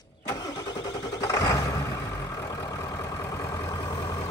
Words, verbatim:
(no speech)